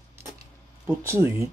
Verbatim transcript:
不至于